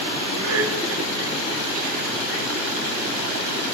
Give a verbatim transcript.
(no speech)